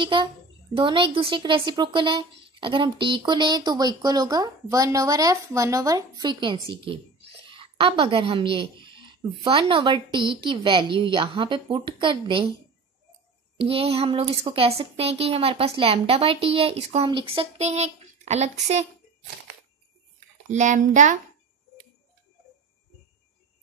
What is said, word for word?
ठीक है, दोनों एक दूसरे के रेसिप्रोकल हैं। अगर हम टी को लें तो वो इक्वल होगा one over F one over frequency के। अब अगर हम ये वन ओवर टी की वैल्यू यहाँ पे पुट कर दें, ये हम लोग इसको कह सकते हैं कि हमारे पास लैम्डा बाई टी है। इसको हम लिख सकते हैं अलग से, लैम्डा